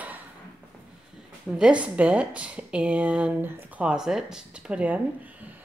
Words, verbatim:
this bit in the closet to put in.